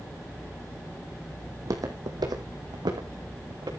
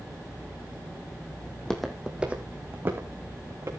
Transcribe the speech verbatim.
(no speech)